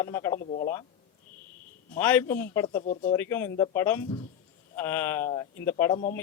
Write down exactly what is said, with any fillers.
சாதாரணமாக கடந்து போகலாம். மாயவம் படத்தை பொறுத்த வரைக்கும் இந்த படம் இந்த படமும்